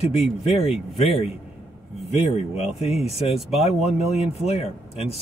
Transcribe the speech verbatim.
to be very, very, very wealthy. He says, buy one million Fleer and